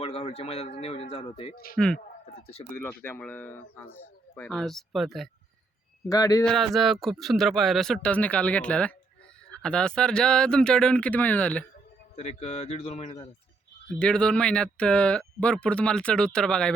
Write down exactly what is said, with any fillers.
वडगावच्या मैदानाचं नियोजन झालं होते हम्म. तर तिथे शब्द दिला होता त्यामुळं आज पाहिलं. आज पळत आहे गाडी. जर आज खूप सुंदर पाहिलं, सुट्टाच निकाल घेतलेला. आता सर्जा तुमच्याकडे येऊन किती महिने झाले? तर एक दीड दोन महिने झाले. दीड दोन महिन्यात भरपूर तुम्हाला चढ उत्तर बघायला